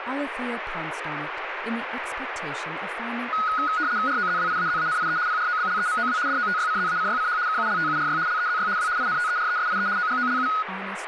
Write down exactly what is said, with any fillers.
Alethea pounced on it in the expectation of finding a cultured literary endorsement of the censure which these rough farming men had expressed in their homely, honest